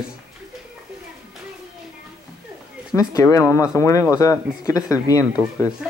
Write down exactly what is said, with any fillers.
Tienes que ver, mamá, se mueren, o sea, ni siquiera es el viento, pues.